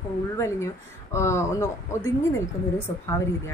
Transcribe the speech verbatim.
ഉൾവലിഞ്ഞ് ഒന്ന് ഒതുങ്ങി നിൽക്കുന്ന ഒരു സ്വഭാവ രീതിയാണ്.